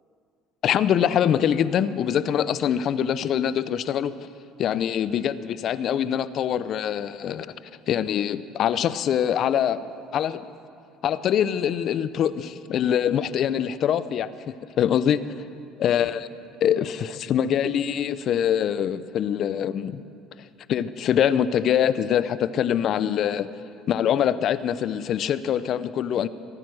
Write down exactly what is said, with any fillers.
الحمد لله حابب مجالي جدا، وبالذات كمان اصلا الحمد لله الشغل اللي انا دلوقتي بشتغله يعني بجد بيساعدني قوي ان انا اتطور، آه، يعني على شخص، آه، على على على الطريق ال- ال- البرو- ال- المحت... يعني الاحترافي يعني فاهم قصدي؟ آه، في في مجالي، في في ال- في في بيع المنتجات، ازاي حتى اتكلم مع ال- مع العملاء بتاعتنا في ال- في الشركه والكلام ده كله.